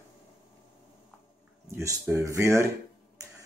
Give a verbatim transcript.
Este vineri,